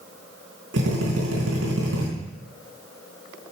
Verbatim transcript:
(no speech)